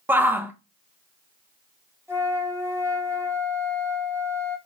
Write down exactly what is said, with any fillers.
Fuck!